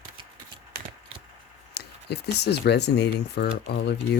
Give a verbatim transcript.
If this is resonating for all of you,